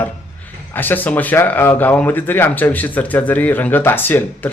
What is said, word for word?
अशा समस्या गावामध्ये जरी आमच्याविषयी चर्चा जरी रंगत असेल तर